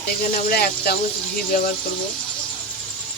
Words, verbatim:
এখানে আমরা এক চামচ ঘি ব্যবহার করব।